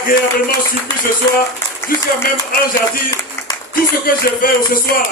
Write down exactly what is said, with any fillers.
agréablement surpris ce soir, jusqu'à même Ange a dit tout ce que j'ai fait ce soir.